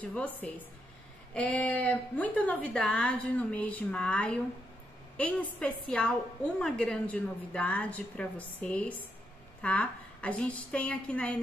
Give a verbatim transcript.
de vocês. É, muita novidade no mês de maio, em especial uma grande novidade para vocês, tá? A gente tem aqui na